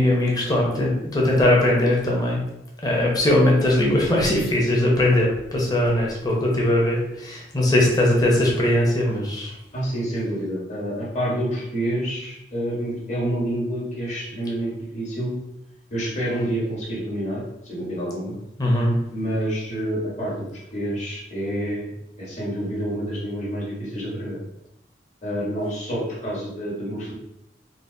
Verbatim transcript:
e amigos, claro, estou a tentar aprender também. É possivelmente das línguas mais difíceis de aprender, para ser honesto, pelo que eu estive a ver. Não sei se estás a ter essa experiência, mas. Ah, sim, sem dúvida. Ah, a par do português, hum, é uma língua que é extremamente difícil. Eu espero um dia conseguir dominar, sem dúvida alguma, Uhum. mas eh, a par do português é, é sem dúvida uma das línguas mais difíceis de aprender. Ah, não só por causa da, da